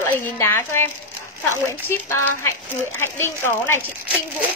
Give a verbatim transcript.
bảy nghìn đá cho em. Chọn Nguyễn Chip uh, Hạnh Hạnh Đinh có này, chị Trinh Vũ